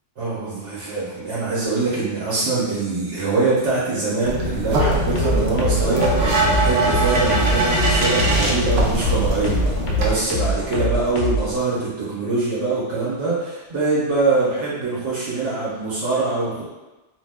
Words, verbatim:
اه والله فعلا، يعني عايز اقول لك ان اصلا الهوايه بتاعتي زمان اللي انا حبيتها من وانا صغير كنت بحب فعلا حته الفرق بطريقه مش طبيعيه. بس بعد كده بقى اول ما ظهرت التكنولوجيا بقى والكلام ده، بقيت بقى بحب نخش نلعب مصارعه